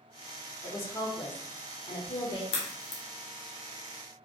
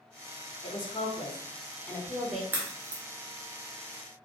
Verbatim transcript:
It was hopeless. An appeal date